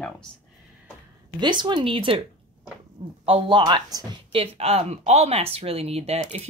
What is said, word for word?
nose. This one needs it a lot. If um, all masks really need that. If